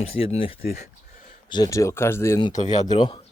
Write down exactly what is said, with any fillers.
Z jednych tych rzeczy, o każde jedno to wiadro